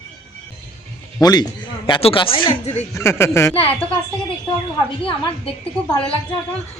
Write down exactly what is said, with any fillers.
মলি এত কাছ না এত কাছ থেকে দেখতে আমি ভাবিনি, আমার দেখতে খুব ভালো লাগছে। এখন